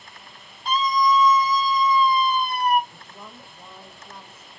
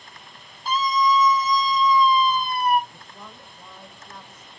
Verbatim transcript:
One was last